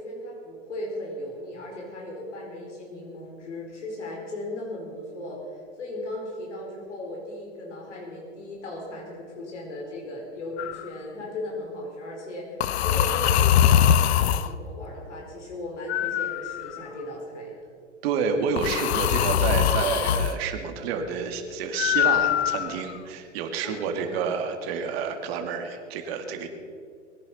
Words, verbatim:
因为它不会很油腻，而且它有拌着一些柠檬汁，吃起来真的很不错。所以你刚提到之后，我第一个脑海里面第一道菜就是出现的这个鱿鱼圈，它真的很好吃，而且口味的话，其实我蛮推荐你试一下这道菜的。对，我有试过这个在在是蒙特利尔的这个希腊餐厅有吃过这个这个克拉梅尔这个这个